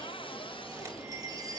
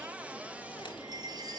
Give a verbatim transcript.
(no speech)